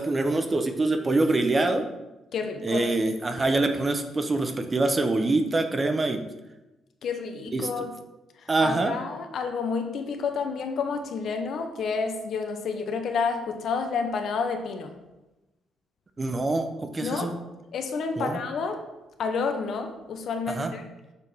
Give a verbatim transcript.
poner unos trocitos de pollo grillado. Qué rico. Eh, ajá, ya le pones pues su respectiva cebollita, crema y... Qué rico. Listo. Ajá. Ajá. Algo muy típico también como chileno, que es, yo no sé, yo creo que la has escuchado, es la empanada de pino. No, ¿o qué es ¿No? eso? Es una empanada no. al horno, usualmente. Ajá.